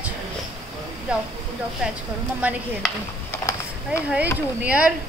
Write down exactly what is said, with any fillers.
जाओ जाओ फैच करो, मम्मा ने खेल दी। हाय हाय जूनियर